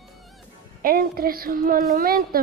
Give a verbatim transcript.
Entre sus monumentos